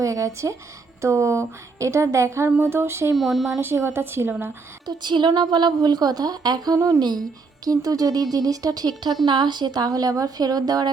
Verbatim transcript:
হয়ে গেছে। তো এটা দেখার মতো সেই মন মানসিকতা ছিল না। তো ছিল না বলা ভুল কথা, এখনও নেই, কিন্তু যদি জিনিসটা ঠিকঠাক না আসে তাহলে আবার ফেরত দেওয়ার